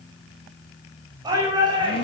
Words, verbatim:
Are you ready?